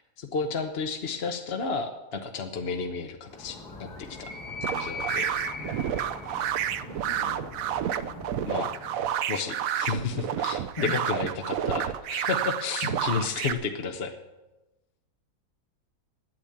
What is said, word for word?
そこをちゃんと意識しだしたら、なんかちゃんと目に見える形になってきた感じなので、まあ、もしでかくなりたかったら気にしてみてください。